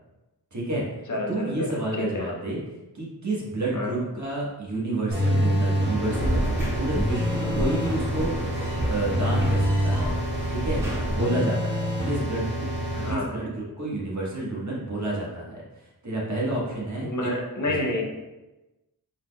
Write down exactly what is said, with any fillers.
ठीक है। चलो तो चलो ये चलो सवाल का ठीक है। जवाब दे कि किस ब्लड हाँ। ग्रुप का यूनिवर्सल होता है, यूनिवर्सल मतलब कि पूरे विश्व में कोई भी उसको अ, दान कर सकता है। ठीक है, बोला जाता है किस ब्लड किस हाँ ब्लड ग्रुप को यूनिवर्सल डोनर बोला जाता है। तेरा पहला ऑप्शन है ए। मतलब नहीं नहीं